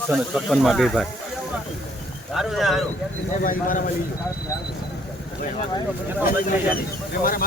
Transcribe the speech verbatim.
છપ્પન માં બે ભાઈ